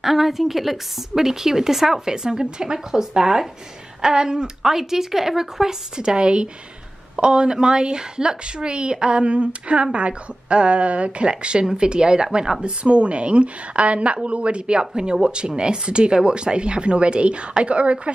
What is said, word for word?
and I think it looks really cute with this outfit, so I'm going to take my C O S bag. Um, I did get a request today on my luxury um, handbag uh, collection video that went up this morning, and that will already be up when you're watching this, so do go watch that if you haven't already. I got a request